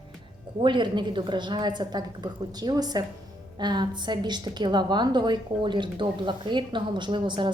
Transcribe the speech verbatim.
Колір не відображається так, як би хотілося. Це більш такий лавандовий колір до блакитного, можливо, зараз